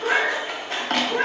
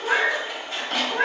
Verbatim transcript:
(no speech)